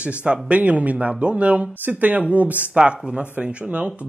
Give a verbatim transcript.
se está bem iluminado ou não, se tem algum obstáculo na frente ou não, tudo